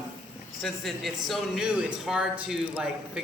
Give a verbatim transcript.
since it, it's so new, it's hard to like figure